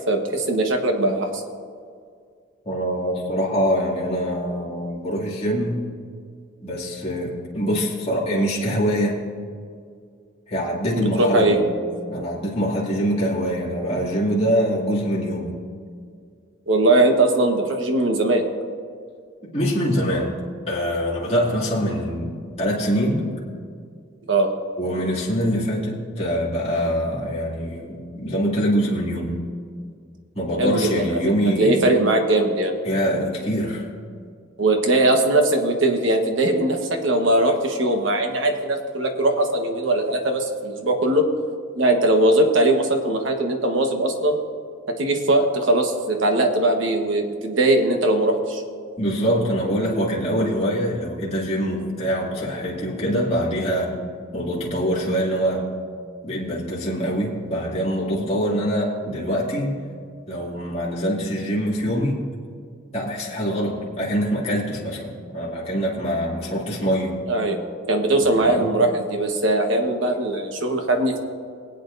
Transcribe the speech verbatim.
فبتحس ان شكلك بقى احسن. آه، الصراحة يعني أنا بروح الجيم، بس بص صراحة يعني مش كهواية، هي عديت بتروح المرحلة دي. ايه؟ أنا عديت مرحلة الجيم كهواية، أنا بقى الجيم ده جزء من يومي. والله يعني انت اصلا بتروح جيم من زمان. مش من زمان. آه، أنا بدأت مثلا من ثلاث سنين، اه. ومن السنة اللي فاتت آه، بقى يعني زي ما قلت لك جزء من يومي، ما حلو بقدرش جدا يعني على فكره، هتلاقيه يومي. فارق معاك جامد يعني. يا كتير. وتلاقي اصلا نفسك بت- يعني تتضايق من نفسك لو ما روحتش يوم، مع ان عادي في ناس بتقول لك روح اصلا يومين ولا ثلاثه بس في الاسبوع كله. لا انت لو واظبت عليه ووصلت لمرحله ان انت مواظب اصلا، هتيجي في وقت خلاص اتعلقت بقى بيه وبتتضايق ان انت لو ما روحتش. بالظبط، أنا بقول لك هو كان الأول هواية، لو إيه ده جيم وبتاع وصحتي وكده، بعديها الموضوع تطور شوية اللي هو بقيت بلتزم قوي، بعدين الموضوع تطور ان انا دلوقتي لو ما نزلتش الجيم في يومي لا بحس بحاجه غلط، اكنك ما اكلتش مثلا، اكنك ما ما شربتش ميه. ايوه كانت بتوصل معايا المراحل دي، بس احيانا بقى الشغل خدني